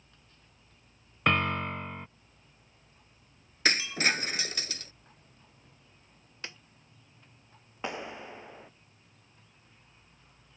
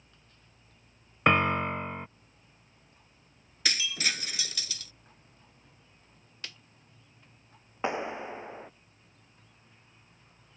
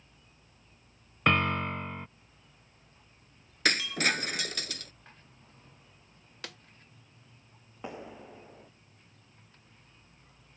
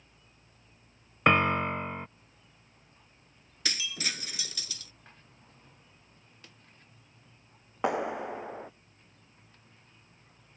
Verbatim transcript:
(no speech)